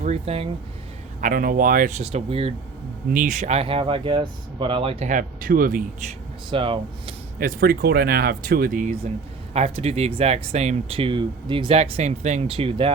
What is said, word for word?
everything. I don't know why, it's just a weird niche I have, I guess, but I like to have two of each. So it's pretty cool to now have two of these, and I have to do the exact same to the exact same thing to that